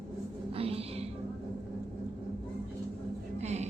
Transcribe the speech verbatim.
Ay. Eh.